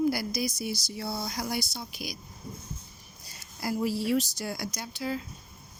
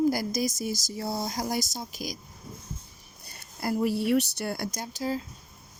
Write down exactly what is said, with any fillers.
That this is your headlight socket, and we use the adapter